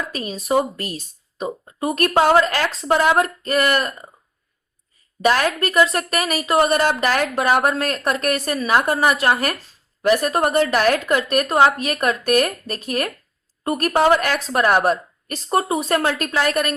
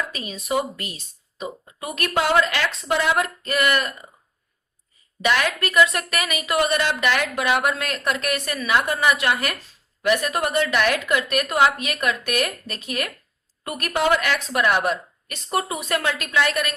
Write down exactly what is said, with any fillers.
तीन सौ बीस। तो टू की पावर एक्स बराबर डायरेक्ट भी कर सकते हैं, नहीं तो अगर आप डायरेक्ट बराबर में करके इसे ना करना चाहें, वैसे तो अगर डायरेक्ट करते तो आप ये करते, देखिए टू की पावर एक्स बराबर, इसको टू से मल्टीप्लाई करेंगे